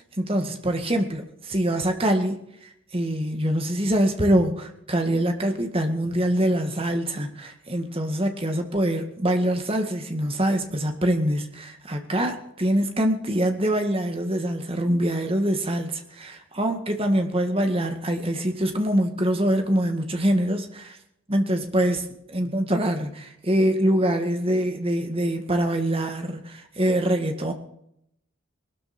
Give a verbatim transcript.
Entonces, por ejemplo, si vas a Cali, eh, yo no sé si sabes, pero Cali es la capital mundial de la salsa. Entonces aquí vas a poder bailar salsa y si no sabes, pues aprendes. Acá tienes cantidad de bailaderos de salsa, rumbeaderos de salsa. Aunque también puedes bailar, hay, hay sitios como muy crossover, como de muchos géneros. Entonces puedes encontrar eh, lugares de, de- de- para bailar eh, reggaetón